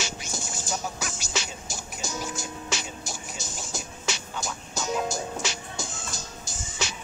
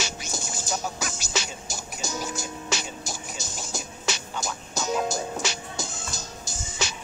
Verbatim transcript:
(no speech)